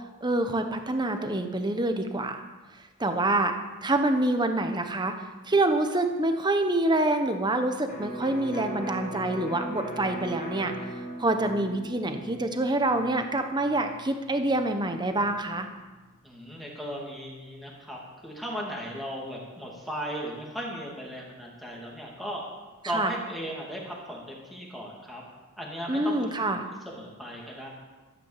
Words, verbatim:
เออคอยพัฒนาตัวเองไปเรื่อยๆดีกว่าแต่ว่าถ้ามันมีวันไหนล่ะคะที่เรารู้สึกไม่ค่อยมีแรงหรือว่ารู้สึกไม่ค่อยมีแรงบันดาลใจหรือว่าหมดไฟไปแล้วเนี่ยพอจะมีวิธีไหนที่จะช่วยให้เราเนี่ยกลับมาอยากคิดไอเดียใหม่ๆได้บ้างคะอืมในกรณีนี้นะครับคือถ้าวันไหนเราแบบหมดไฟหรือไม่ค่อยมีเป็นแรงบันดาลใจแล้วเนี่ยก็ลองค่ะให้ตัวเองอะได้พักผ่อนเต็มที่ก่อนครับอันเนี้ยอืไม่ต้องมค่ะ คิดเสมอไปก็ได้